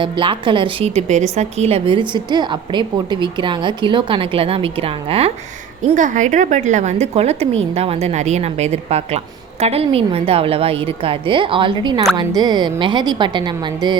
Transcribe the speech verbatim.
Black colour sheet பெருசாக கீழே விரிச்சிட்டு அப்படியே போட்டு விற்கிறாங்க. கிலோ கணக்கில் தான் விற்கிறாங்க. இங்கே ஹைதராபாத்தில் வந்து குளத்து மீன் தான் வந்து நிறைய நம்ம எதிர்பார்க்கலாம். கடல் மீன் வந்து அவ்வளோவா இருக்காது. ஆல்ரெடி நான் வந்து மெஹதிப்பட்டினம் வந்து